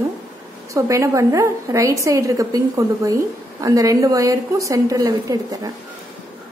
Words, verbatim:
So இப்போ என்ன பண்ணுறேன், ரைட் சைடு இருக்க பிங்க் கொண்டு போய் அந்த ரெண்டு ஒயருக்கும் சென்டரில் விட்டு எடுத்துறேன்.